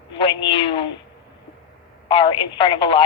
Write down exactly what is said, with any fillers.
when you are in front of a live